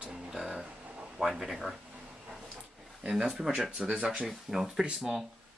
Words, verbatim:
and uh, wine vinegar. And that's pretty much it. So this is actually, you know, it's pretty small.